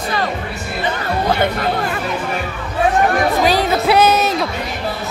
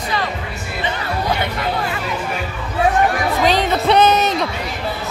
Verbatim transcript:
Sweeney the Pig!